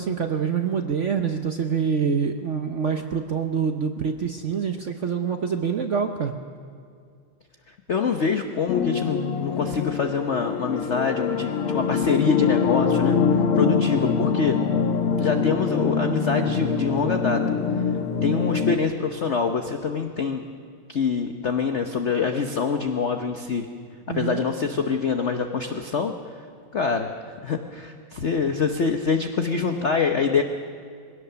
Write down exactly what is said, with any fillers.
assim, cada vez mais modernas, então você vê mais pro tom do, do preto e cinza, a gente consegue fazer alguma coisa bem legal, cara. Eu não vejo como que a gente não, não consiga fazer uma, uma amizade, uma, de, de uma parceria de negócio, né, produtiva, porque já temos amizade de, de longa data, tem uma experiência profissional, você também tem que, também, né, sobre a visão de imóvel em si, apesar de não ser sobre venda, mas da construção, cara, se, se, se a gente conseguir juntar a ideia